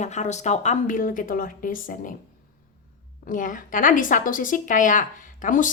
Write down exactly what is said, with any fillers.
yang harus kau ambil gitu loh di sini. Ya, karena di satu sisi kayak kamu